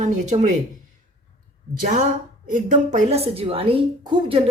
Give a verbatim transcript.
आणि याच्यामुळे ज्या एकदम पहिला सजीव आणि खूप जनरल